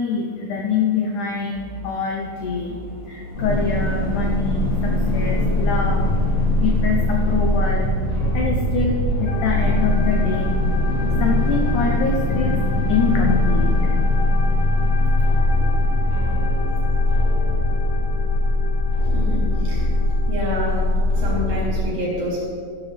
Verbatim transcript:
running behind all day. Career, money, success, love, people's approval, and still at the end of the day, something always feels incomplete. Yeah, sometimes we get those